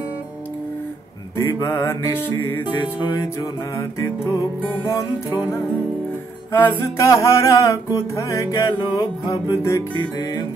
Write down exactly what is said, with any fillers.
দিবানিশি যে ছয় জনা দিত কুমন্ত্রণা, আজ তাহারা কোথায় গেল ভাব দেখি রে।